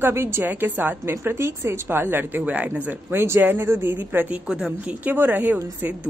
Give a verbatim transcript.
कभी जय के साथ में प्रतीक सेजपाल लड़ते हुए आए नजर। वहीं जय ने तो दे दी प्रतीक को धमकी कि वो रहे उनसे दूर।